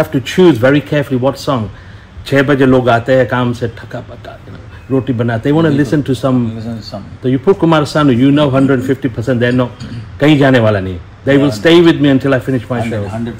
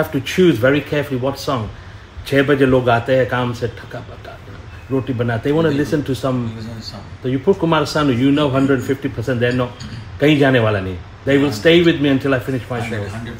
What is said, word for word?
have to choose very carefully what song. छह बजे लोग आते हैं काम से थका पका रोटी बनाते. They want to listen to some. So you put Kumar Sanu, you know one hundred fifty percent they're not कहीं जाने वाला नहीं. They will stay with me until I finish my show.